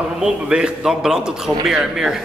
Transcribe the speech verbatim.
Als mijn mond beweegt, dan brandt het gewoon meer en meer.